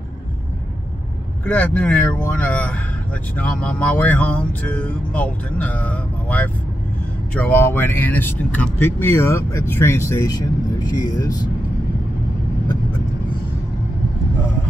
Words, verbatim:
Good afternoon, everyone. Uh, let you know I'm on my way home to Moulton. Uh, my wife drove all the way to Anniston, come pick me up at the train station. There she is. uh,